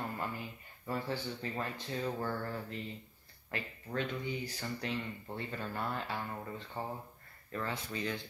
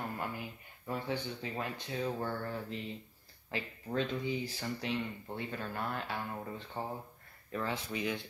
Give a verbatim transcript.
Um, I mean, the only places we went to were uh, the, like, Ridley something, believe it or not, I don't know what it was called. The rest we just